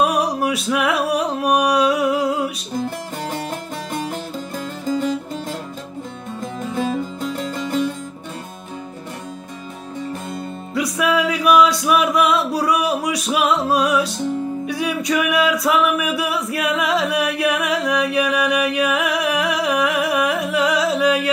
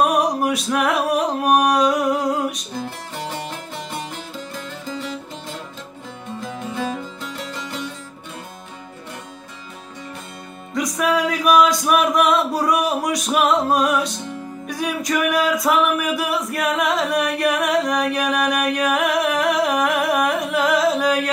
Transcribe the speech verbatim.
olmuş ne olmuş? Kırselik ağaçlarda kurumuş kalmış. Bizim köyler tanımıyor kız, gel hele gel hele gel hele gel.